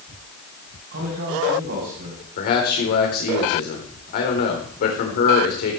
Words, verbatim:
Perhaps she lacks egotism. I don't know. But from her is taken